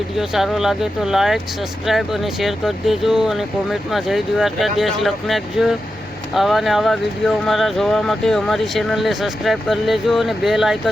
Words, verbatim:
Video સારો લાગે તો લાઈક, સબસ્ક્રાઈબ અને શેર કરી દેજો અને કોમેન્ટમાં જય દ્વારકાધીશ લખી નાખજો. આવા ને આવા વિડીયો અમારા જોવા માટે અમારી ચેનલને સબસ્ક્રાઈબ કરી લેજો અને બેલ આઇકન